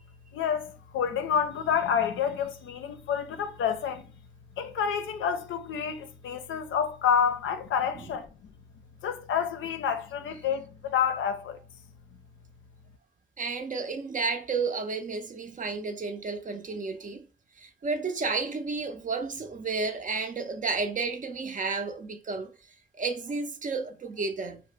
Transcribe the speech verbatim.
Yes, holding on to that idea gives meaningful to the present, encouraging us to create spaces of calm and connection, just as we naturally did without efforts. And uh, in that uh, awareness, we find a gentle continuity where the child we once were and the adult we have become exist uh, together.